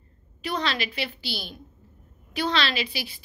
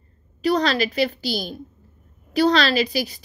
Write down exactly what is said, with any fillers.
two hundred fifteen, two hundred sixteen.